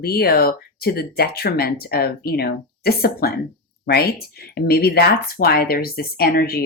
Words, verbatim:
Leo to the detriment of, you know, discipline, right? And maybe that's why there's this energy